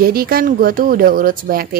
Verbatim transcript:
Jadi kan gue tuh udah urut sebanyak